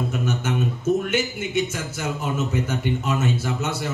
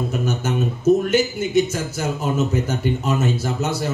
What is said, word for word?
kena tangan kulit niki cacal ono betadin ono insaplas